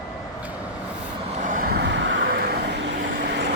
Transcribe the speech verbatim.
(no speech)